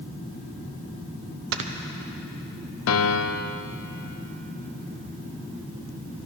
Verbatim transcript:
(no speech)